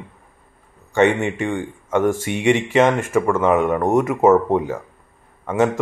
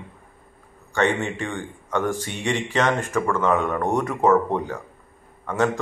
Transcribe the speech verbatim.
കൈ നീട്ടി അത് സ്വീകരിക്കാൻ ഇഷ്ടപ്പെടുന്ന ആളുകളാണ്. ഒരു കുഴപ്പമില്ല. അങ്ങനത്തെ